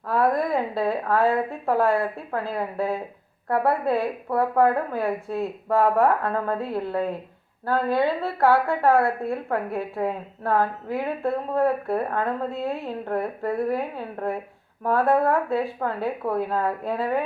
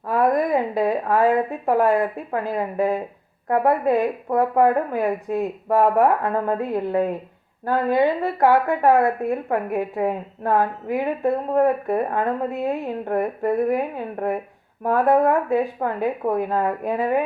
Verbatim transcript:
ஆறு ரெண்டு ஆயிரத்தி தொள்ளாயிரத்தி பன்னிரெண்டு. கபர்தேவ் புறப்பாடு முயற்சி. பாபா அனுமதி இல்லை. நான் எழுந்து காக்கட்டாகத்தில் பங்கேற்றேன். நான் வீடு திரும்புவதற்கு அனுமதியை இன்று பெறுவேன் என்று மாதவராவ் தேஷ்பாண்டே கூறினார். எனவே